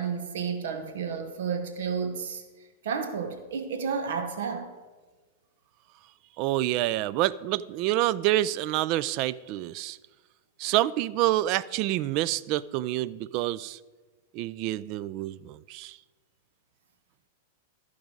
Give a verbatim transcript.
money saved on fuel, food, clothes, transport. It, it all adds up. Oh yeah, yeah. But but you know there is another side to this. Some people actually miss the commute because it gave them goosebumps.